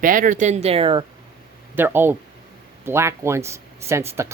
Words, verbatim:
better than their their old black ones since the